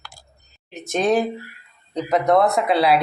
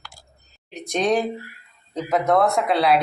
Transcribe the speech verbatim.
இப்போ தோசைக்கல்ல அடி